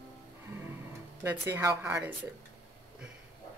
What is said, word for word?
Let's see, how hot is it?